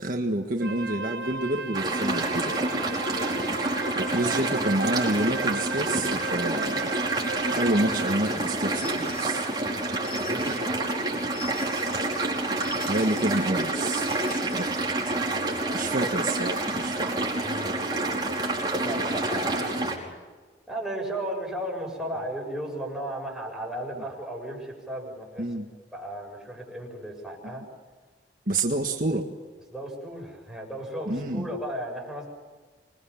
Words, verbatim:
خلوا كيفن اونز يلعب جولدبرج ويدخلوا كريس جيكو كان معاه يونايتد ستيتس خلوا ماتش يونايتد ستيتس هيقول كيفن اونز مش فاكر الصراحة يعني مش اول مش اول مصارع يظلم نوعا ما على الاقل في اخره او يمشي بسبب انه بقى مش واخد قيمته اللي يستحقها. بس ده اسطوره بس ده اسطوره يعني ده اسطوره اسطوره بقى يعني احنا